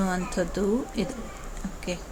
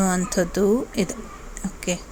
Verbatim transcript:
ಅನ್ನುವಂಥದ್ದು ಇದೆ. ಓಕೆ.